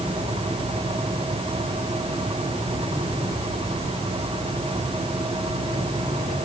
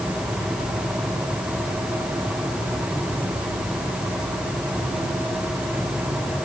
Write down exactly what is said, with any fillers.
(no speech)